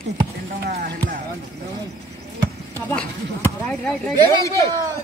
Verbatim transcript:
Raid, raid, raid.